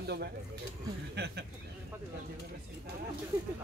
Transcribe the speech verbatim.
Dov'è?